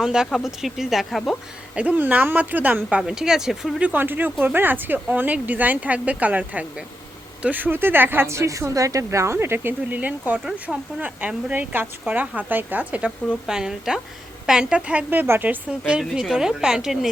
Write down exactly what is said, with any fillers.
দেখাবো, three piece দেখাবো, একদম নামমাত্র দামে পাবেন, ঠিক আছে? ফুল ভিডিও কন্টিনিউ করবেন, আজকে অনেক ডিজাইন থাকবে, কালার থাকবে। তো শুরুতে দেখাচ্ছি সুন্দর একটা গ্রাউন্ড, এটা কিন্তু লিলেন কটন, সম্পূর্ণ এমব্রয়ডারি কাজ করা, হাতায় কাজ, এটা পুরো প্যানেলটা। প্যান্টটা থাকবে বাটার সিল্কের ভিতরে, প্যান্টের